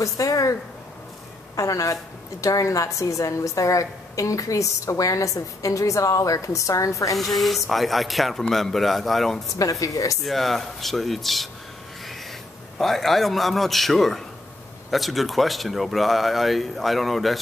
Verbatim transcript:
Was there, I don't know, during that season, was there an increased awareness of injuries at all, or concern for injuries? I, I can't remember that. I don't. It's been a few years. Yeah, so it's. I I don't. I'm not sure. That's a good question though, but I I I don't know. That's